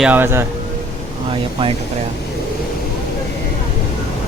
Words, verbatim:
આવે સર. હા, અહીંયા પોઈન્ટ પકડ્યા.